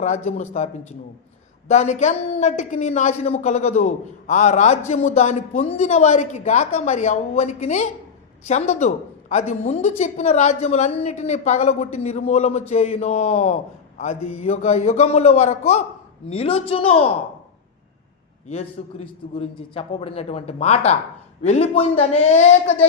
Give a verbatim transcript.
రాజ్యమును స్థాపించును, దానికెన్నటికి నీ నాశనము కలగదు. ఆ రాజ్యము దాని పొందిన వారికి గాక మరి ఎవ్వనికిని చెందదు. అది ముందు చెప్పిన రాజ్యములన్నిటినీ పగలగొట్టి నిర్మూలము చేయును. అది యుగ యుగముల వరకు నిలుచును. యేసుక్రీస్తు గురించి చెప్పబడినటువంటి మాట వెళ్ళిపోయింది అనేక